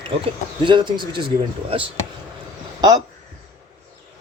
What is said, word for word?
Okay, these are the things which is given to us. अब